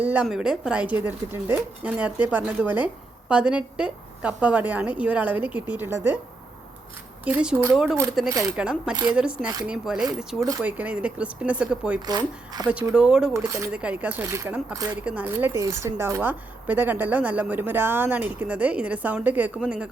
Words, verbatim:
എല്ലാം ഇവിടെ ഫ്രൈ ചെയ്തെടുത്തിട്ടുണ്ട്. ഞാൻ നേരത്തെ പറഞ്ഞതുപോലെ പതിനെട്ട് കപ്പ വടയാണ് ഈ ഒരളവിൽ കിട്ടിയിട്ടുള്ളത്. ഇത് ചൂടോടുകൂടി തന്നെ കഴിക്കണം. മറ്റേതൊരു സ്നാക്കിനെയും പോലെ ഇത് ചൂട് പോയിക്കണം, ഇതിൻ്റെ ക്രിസ്പിനെസ് ഒക്കെ പോയി പോകും. അപ്പോൾ ചൂടോടുകൂടി തന്നെ ഇത് കഴിക്കാൻ ശ്രദ്ധിക്കണം, അപ്പോഴായിരിക്കും നല്ല ടേസ്റ്റ് ഉണ്ടാവുക. അപ്പോൾ ഇത് കണ്ടല്ലോ, നല്ല മുരുമുരാന്നാണ് ഇരിക്കുന്നത്. ഇതിൻ്റെ സൗണ്ട് കേൾക്കുമ്പോൾ നിങ്ങൾക്ക്